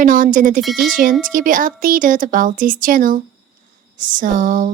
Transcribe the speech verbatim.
Turn on the notifications to keep you updated about this channel. So